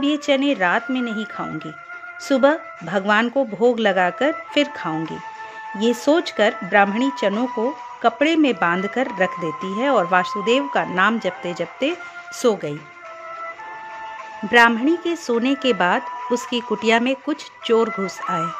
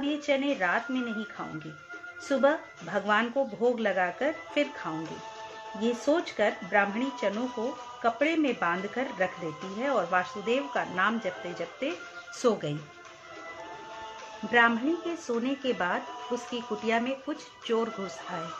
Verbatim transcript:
ये चने रात में नहीं खाऊंगी, सुबह भगवान को भोग लगाकर फिर खाऊंगी। ये सोचकर ब्राह्मणी चनों को कपड़े में बांधकर रख देती है और वासुदेव का नाम जपते जपते सो गई। ब्राह्मणी के सोने के बाद उसकी कुटिया में कुछ चोर घुस आए।